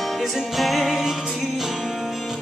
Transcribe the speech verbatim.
isn't empty.